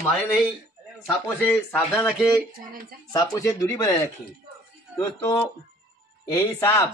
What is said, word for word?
मारे नहीं, सांपों से सावधान रखें, सांपों से दूरी बनाए रखें। दोस्तों यही सांप